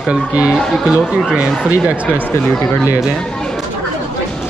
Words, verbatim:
कल की इकलौती ट्रेन फरीद एक्सप्रेस के लिए टिकट ले रहे हैं।